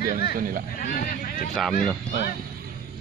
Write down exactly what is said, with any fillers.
เดือนตัวนี้ละสิบสามเนาะ